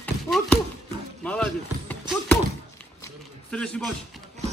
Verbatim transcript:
Молодец. Встречный бочь.